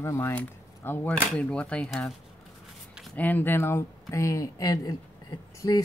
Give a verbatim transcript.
Never mind. I'll work with what I have. And then I'll uh, add at least